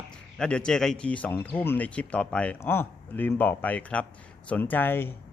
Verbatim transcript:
แล้วเดี๋ยวเจอกันอีกทีสองทุ่มในคลิปต่อไปอ้อลืมบอกไปครับสนใจ